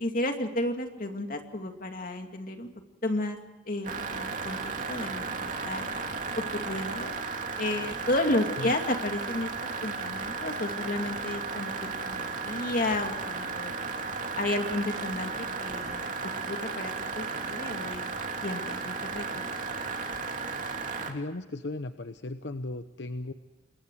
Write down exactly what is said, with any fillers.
Quisiera hacerte algunas preguntas como para entender un poquito más el contexto de lo que está ocurriendo. Eh, ¿todos los días aparecen estos pensamientos o solamente es como que el primer día o cuando hay algún detonante que justifica para que esto suceda o es siempre en cualquier momento? Digamos que suelen aparecer cuando tengo